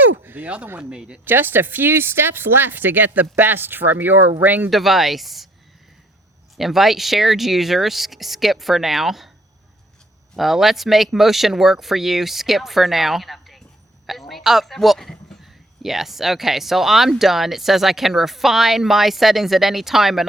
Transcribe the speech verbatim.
Woo! The other one made it. Just a few steps left to get the best from your Ring device. Invite shared users. Skip for now. Uh, let's make motion work for you. Skip for now. Uh, well, yes. Okay. So I'm done. It says I can refine my settings at any time, and